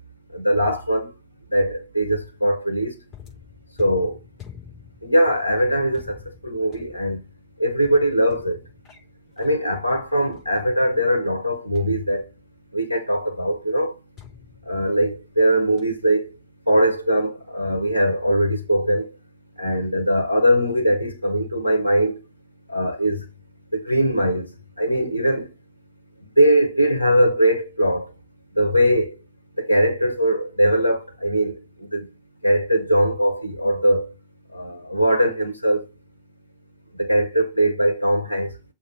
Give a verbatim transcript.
the last one that they just got released. So yeah, Avatar is a successful movie and everybody loves it. I mean, apart from Avatar, there are a lot of movies that we can talk about. You know, uh, like there are movies like Forrest Gump. Uh, we have already spoken, and the other movie that is coming to my mind uh, is The Green Miles. I mean, even they did have a great plot. The way the characters were developed. I mean, the character John Coffey or the uh, warden himself, the character played by Tom Hanks.